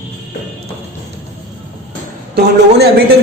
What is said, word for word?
तो हम लोगों ने अभी तक